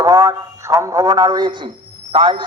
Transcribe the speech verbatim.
হওয়ার সম্ভাবনা রয়েছে। তাই